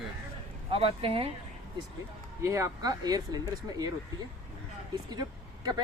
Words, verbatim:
अब आते हैं इस पे, ये है आपका एयर सिलेंडर, इसमें एयर होती है। इसकी जो